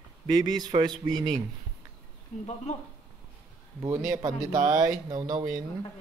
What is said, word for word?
Baby's first weaning. Bu ni panditay, now na win.